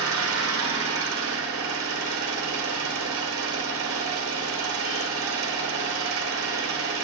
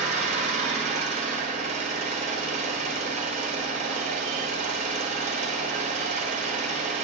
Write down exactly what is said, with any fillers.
(no speech)